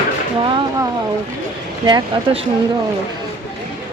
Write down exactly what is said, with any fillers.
Wow, দেখ কত সুন্দর।